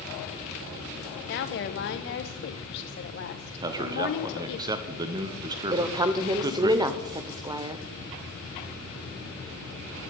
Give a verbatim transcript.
Now they are lying there asleep, she said at last. After Jacqueline accepted the new prescription. It'll come to him soon enough, said the squire.